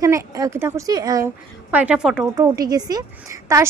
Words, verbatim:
এখানে কিতা করছি কয়েকটা ফটো উঠো উঠে গেছি। তার